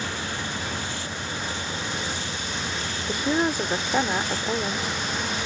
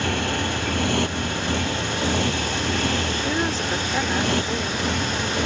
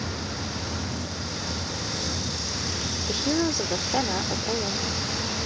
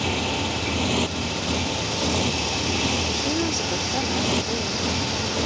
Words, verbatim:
Itu suka ke sana, lumayan.